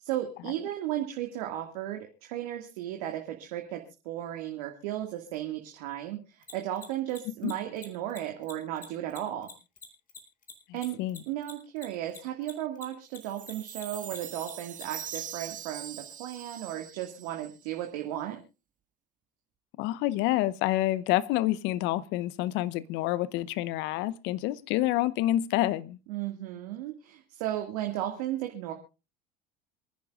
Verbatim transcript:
So, Okay. even when treats are offered, trainers see that if a trick gets boring or feels the same each time, a dolphin just Mhm. might ignore it or not do it at all. I And see. now I'm curious, have you ever watched a dolphin show where the dolphins act different from the plan or just want to do what they want? Well, yes, I've definitely seen dolphins sometimes ignore what the trainer asks and just do their own thing instead. Hmm. So, when dolphins ignore